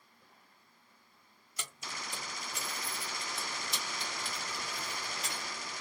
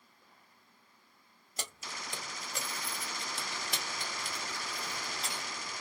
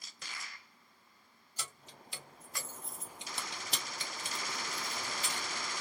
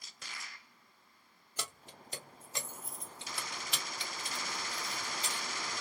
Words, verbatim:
(no speech)